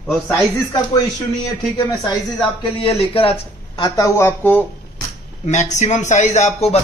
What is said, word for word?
और साइजेस का कोई इश्यू नहीं है, ठीक है। मैं साइजेस आपके लिए लेकर आता हूँ, आपको मैक्सिमम साइज आपको